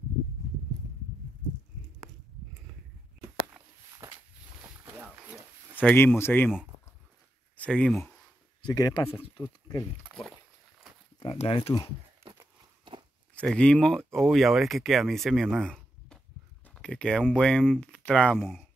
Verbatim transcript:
Seguimos, seguimos. Seguimos. Si quieres pasa, tú, Kelvin. Dale tú. Seguimos. Uy, ahora es que queda, me dice mi hermano. Que queda un buen tramo.